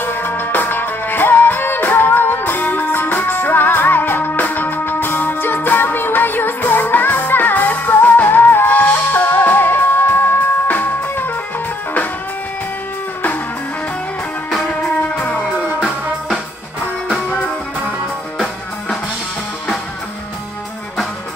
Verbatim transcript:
(no speech)